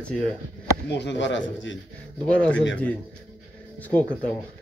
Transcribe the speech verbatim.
Можно два раза в день. Два раза примерно в день. Сколько там?